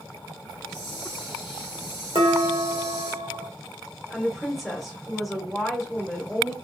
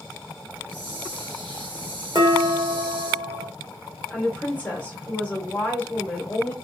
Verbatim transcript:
And the princess, who was a wise woman, only